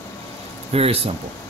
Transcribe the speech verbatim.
Very simple.